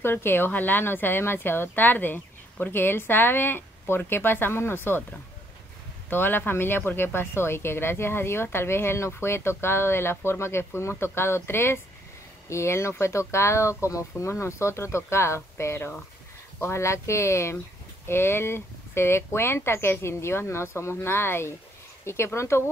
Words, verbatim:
porque ojalá no sea demasiado tarde, porque Él sabe por qué pasamos nosotros, toda la familia por qué pasó, y que gracias a Dios tal vez Él no fue tocado de la forma que fuimos tocados tres, y Él no fue tocado como fuimos nosotros tocados, pero ojalá que Él se dé cuenta que sin Dios no somos nada, y, y que pronto